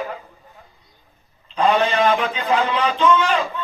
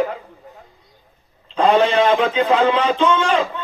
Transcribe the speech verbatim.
قال يا أبت افعل ما تؤمر